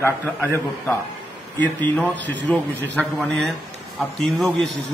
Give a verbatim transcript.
Doctor Ajay Gupta, ये तीनों शिशु रोग विशेषज्ञ बने हैं। अब तीन लोग ये शिशु